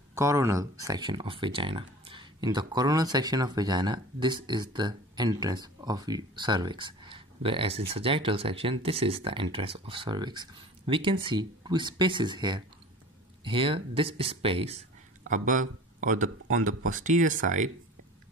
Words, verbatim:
coronal section of vagina. In the coronal section of vagina, this is the entrance of cervix, whereas in sagittal section, this is the entrance of cervix. We can see two spaces here. Here, this space above or the on the posterior side